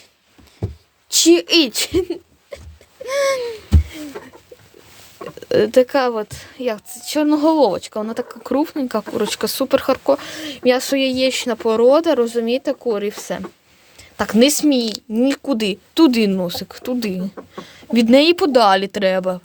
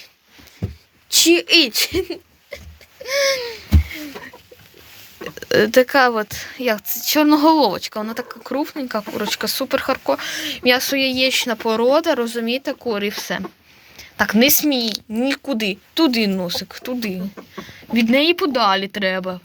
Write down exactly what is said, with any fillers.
Чи ить. Така от, як це, чорноголовочка, вона така крупненька курочка, супер хардкор. М'ясо яєчна порода, розумієте, кур і все. Так, не смій, нікуди. Туди носик, туди. Від неї подалі треба.